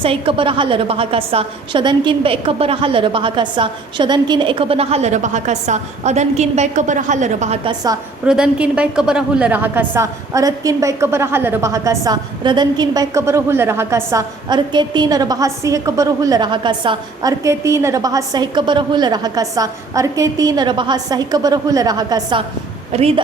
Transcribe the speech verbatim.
Ikabara halara bahakasa, Shadankin Bekabara halara bahakasa, Shadankin Ekabana halara bahakasa, Adankin Bekabara halara bahakasa, Rudankin Bekabara hulara hakasa, Aratkin Bekabara halara bahakasa, Radankin Bekabara hulara hakasa, Arketin Rabahasi Hekabara hulara hakasa, Arketin Rabahasa Hekabara hulara hakasa, Arketin Rabahasa Hekabara hulara hakasa, Rida